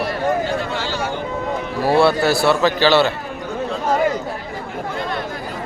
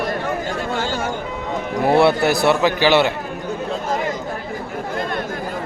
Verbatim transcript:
ಮೂವತ್ತೈದು ಸಾವಿರ ರೂಪಾಯಿ ಕೇಳವ್ರೆ.